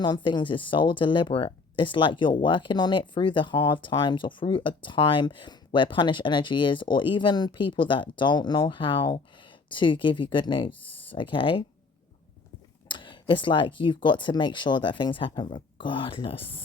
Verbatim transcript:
on things is so deliberate. It's like you're working on it through the hard times or through a time where punish energy is, or even people that don't know how to give you good news, okay? It's like you've got to make sure that things happen regardless.